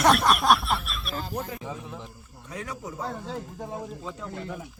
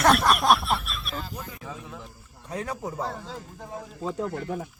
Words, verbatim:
खाली ना पोट पोत्या पडतो ना